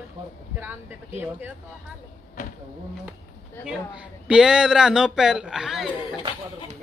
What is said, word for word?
Grande, pequeño, queda trabajarlo. Piedra, no pel...